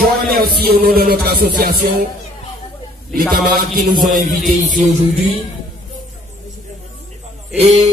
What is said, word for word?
Je remercie au nom de notre association les camarades qui nous ont invités ici aujourd'hui. Et